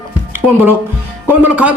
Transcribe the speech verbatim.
কোন ব্লক কোন ব্লক